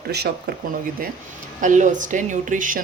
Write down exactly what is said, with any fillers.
Doctor shop ಕರ್ಕೊಂಡೋಗಿದ್ದೆ. ಅಲ್ಲೂ ಅಷ್ಟೇ nutrition